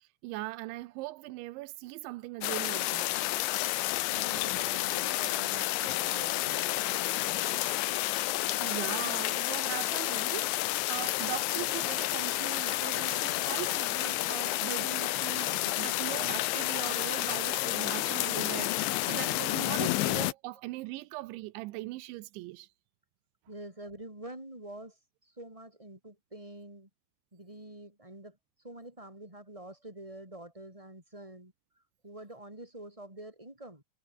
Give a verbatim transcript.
Yeah, and I hope we never see something again like that. Yeah, what happened is uh, doctors were very confused. They wasted five seconds of building machines with no bacteria or no virus like naturally in them. There was not a hope of any recovery at the initial stage. Yes, everyone was so much into pain, grief, and the so many family have lost their daughters and son who were the only source of their income.